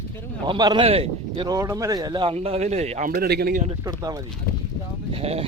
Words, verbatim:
ഓൻ പറഞ്ഞേ ഈ റോഡ് മേലെ അല്ല അണ്ട അതിലേ ആംബുലൻസ് അടിക്കണമെങ്കിൽ ഞാൻ ഇട്ടെടുത്താൽ മതി. ഏഹ്